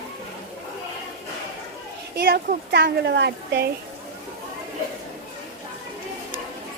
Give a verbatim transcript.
इथं खूप चांगलं वाटतंय.